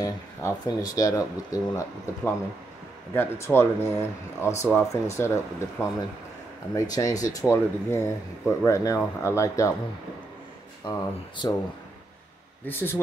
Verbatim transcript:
And I'll finish that up with the with the plumbing. I got the toilet in. Also, I'll finish that up with the plumbing. I may change the toilet again, but right now I like that one. Um, so this is what